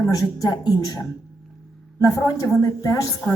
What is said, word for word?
життя іншим. На фронті вони теж складають